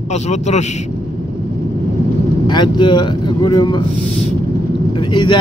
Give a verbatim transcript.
اصبر طرش عاد اقول لهم اذا